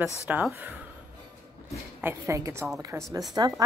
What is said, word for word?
stuff. I think it's all the Christmas stuff.